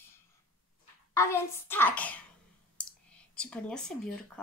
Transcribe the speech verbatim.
A więc tak. Czy podniosę biurko?